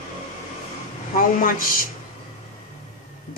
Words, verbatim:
how much